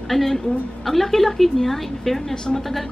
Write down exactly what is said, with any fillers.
Ano yun, oh. Ang laki-laki niya, in fairness. So, matagal